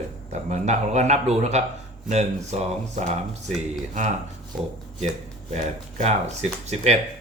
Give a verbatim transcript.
แต่มานับเราก็นับดูนะครับหนึ่ง สอง สาม สี่ ห้า หก เจ็ด แปด เก้า สิบ สิบเอ็ด